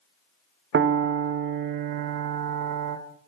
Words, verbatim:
(no speech)